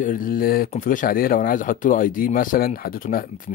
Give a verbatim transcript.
الكونفيجريشن عليه لو انا عايز احط له اي دي مثلا حددته في